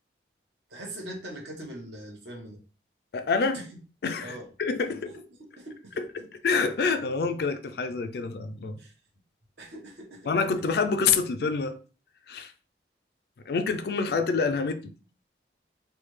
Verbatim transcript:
تحس ان انت اللي كاتب ال- الفيلم ده. انا اه. انا ممكن اكتب حاجه زي كده فعلا. وانا كنت بحب قصه الفيلم ده، ممكن تكون من الحاجات اللي الهمتني.